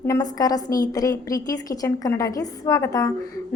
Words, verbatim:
ನಮಸ್ಕಾರ ಸ್ನೇಹಿತರೆ, ಪ್ರೀತೀಸ್ ಕಿಚನ್ ಕನ್ನಡಗೆ ಸ್ವಾಗತ.